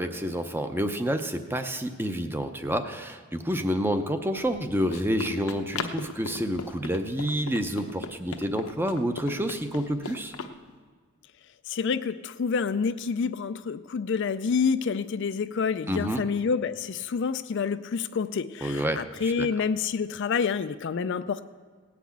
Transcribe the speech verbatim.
avec ses enfants. Mais au final, c'est pas si évident, tu vois. Du coup, je me demande, quand on change de région, tu trouves que c'est le coût de la vie, les opportunités d'emploi ou autre chose qui compte le plus? C'est vrai que trouver un équilibre entre coût de la vie, qualité des écoles et liens Mhm. familiaux, bah, c'est souvent ce qui va le plus compter. Ouais, je suis Après, d'accord. même si le travail, hein, il est quand même important